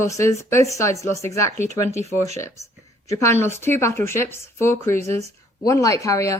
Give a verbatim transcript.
forces, both sides lost exactly twenty-four ships. Japan lost two battleships, four cruisers, one light carrier,